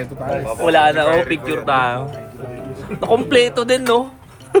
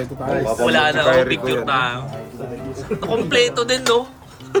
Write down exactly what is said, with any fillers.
Ito tayo. Wala na ako, picture tayo. Nakompleto din, no?